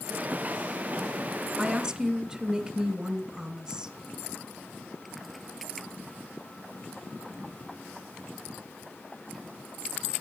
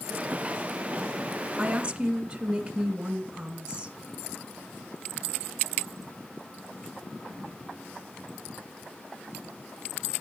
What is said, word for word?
I ask you to make me one promise.